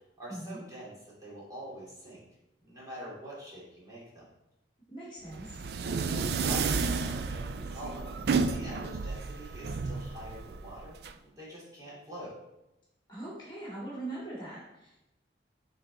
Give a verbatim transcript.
are so dense that they will always sink, no matter what shape you make them. Makes sense. If you column, the average density is still higher than water. They just can't float. Okay, I will remember that.